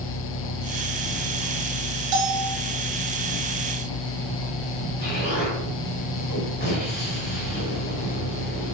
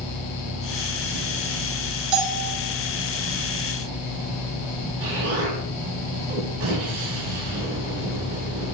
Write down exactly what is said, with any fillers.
(no speech)